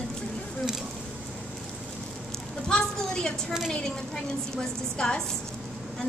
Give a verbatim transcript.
frugal. The possibility of terminating the pregnancy was discussed,